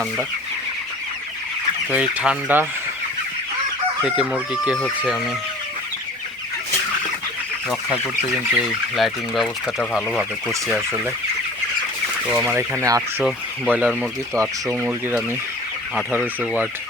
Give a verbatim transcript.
ঠান্ডা। তো এই ঠান্ডা থেকে মুরগিকে হচ্ছে আমি রক্ষা করতে কিন্তু এই লাইটিং ব্যবস্থাটা ভালোভাবে করছি আসলে। তো আমার এখানে আটশো ব্রয়লার মুরগি, তো আটশো মুরগির আমি আঠারোশো ওয়াট